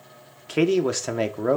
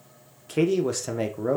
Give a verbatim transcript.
Katie was to make road